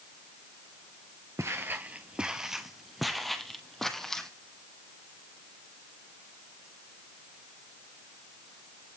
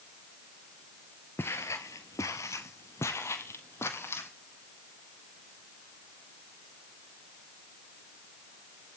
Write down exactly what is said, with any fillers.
(no speech)